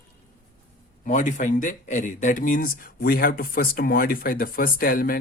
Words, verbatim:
modifying the array. That means we have to first modify the first element